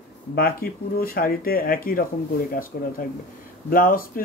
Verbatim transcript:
বাকি পুরো শাড়িতে একই রকম করে কাজ করা থাকবে। Blouse piece